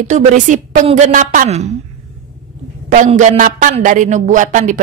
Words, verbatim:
itu berisi penggenapan. Penggenapan dari nubuatan di